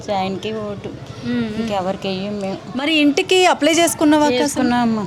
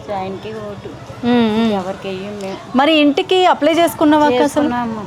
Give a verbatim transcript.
ఆయనకి ఓటు ఎవరికి. మరి ఇంటికి అప్లై చేసుకున్నావా? చేసుకున్నాము.